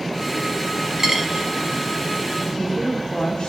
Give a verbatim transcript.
Dinheiro forte.